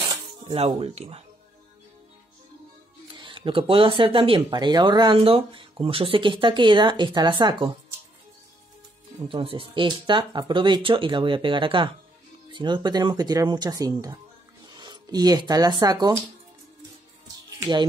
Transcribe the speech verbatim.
la última. Lo que puedo hacer también para ir ahorrando, como yo sé que esta queda, esta la saco. Entonces esta aprovecho y la voy a pegar acá. Si no, después tenemos que tirar mucha cinta. Y esta la saco y ahí